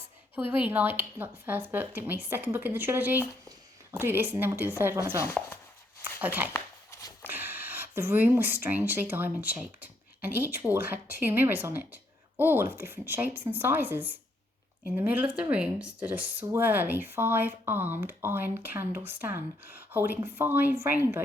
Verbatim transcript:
who we really like. Like the first book, didn't we? Second book in the trilogy. I'll do this and then we'll do the third one as well. Okay. The room was strangely diamond-shaped, and each wall had two mirrors on it, all of different shapes and sizes. In the middle of the room stood a swirly five-armed iron candle stand, holding five rainbows